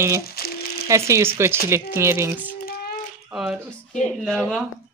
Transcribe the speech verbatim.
ऐसे ही उसको अच्छी लगती हैं रिंग्स। और उसके अलावा